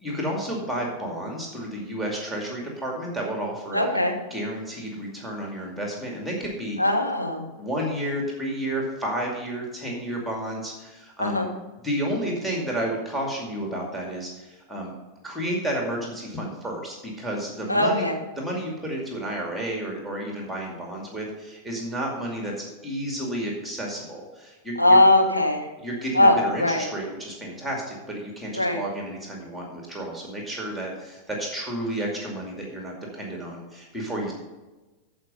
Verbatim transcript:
You could also buy bonds through the U S. Treasury Department that would offer a, a Okay. guaranteed return on your investment, and they could be one year, three year, five year, ten year bonds. Um, the only thing that I would caution you about that is um, create that emergency fund first, because the money the money you put into an I R A or, or even buying bonds with is not money that's easily accessible. You're, you're you're getting a better interest rate, which is fantastic, but you can't just log in anytime you want and withdraw. So make sure that that's truly extra money that you're not dependent on before you